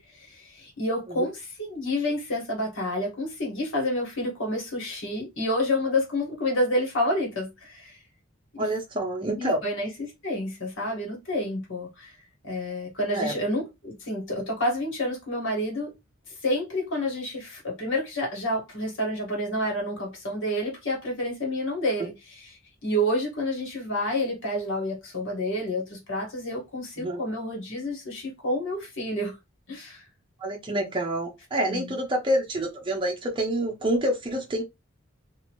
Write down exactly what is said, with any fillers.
E eu Uhum. consegui vencer essa batalha, consegui fazer meu filho comer sushi, e hoje é uma das comu comidas dele favoritas. E Olha só, e então. foi na insistência, sabe, no tempo. Eh, quando a gente É. eu não assim, eu tô quase vinte anos com meu marido, sempre quando a gente f primeiro que já já o restaurante japonês não era nunca a opção dele, porque a preferência é minha e não Hum. dele. E hoje quando a gente vai, ele pede lá o yakisoba dele e outros pratos, e eu consigo Uhum. comer o rodízio de sushi com o meu filho. Olha que legal. É, nem Sim. tudo tá perdido, eu tô vendo aí que tu tem com o teu filho tu tem